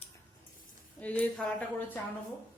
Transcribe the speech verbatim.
এই যে থালাটা করে চা নেবো।